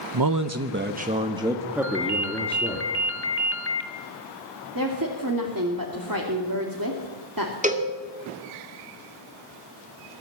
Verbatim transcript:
Mullins and Bagshaw and Judge Pepperly and the rest are. They're fit for nothing but to frighten birds with. That